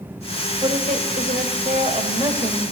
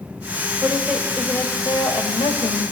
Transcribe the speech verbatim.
What if it is an extra of nothing?